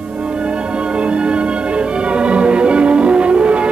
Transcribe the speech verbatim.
(no speech)